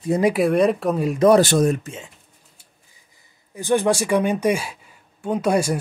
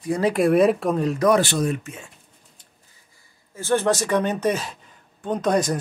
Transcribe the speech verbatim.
tiene que ver con el dorso del pie. Eso es básicamente puntos esenciales.